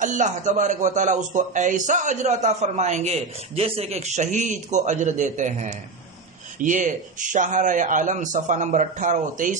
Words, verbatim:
अल्लाह तबारक व तआला उसको ऐसा अजर अता फरमाएंगे जैसे कि एक शहीद को अजर देते हैं। ये शाहर आलम सफ़ा नंबर अठारह तेईस